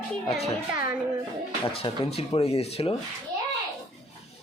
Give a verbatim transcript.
আচ্ছা আচ্ছা পেন্সিল পড়ে গিয়েছিল।